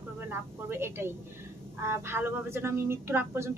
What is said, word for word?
করবে লাভ করবে, এটাই ভালোভাবে যেন আমি মৃত্যুর আগ পর্যন্ত